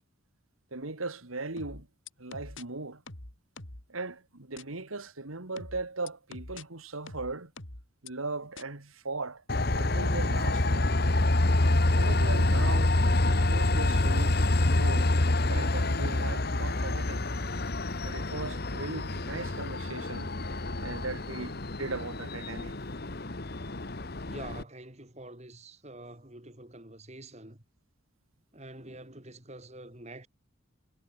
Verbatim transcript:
They make us value life more, and they make us remember that the people who suffered, loved, and fought until their last breath, they were now supposed to slowly exit this journey that we have already taken. And it was really nice conversation uh, that we did about the Titanic. Yeah, thank you for this uh, beautiful conversation. And we have to discuss uh, next.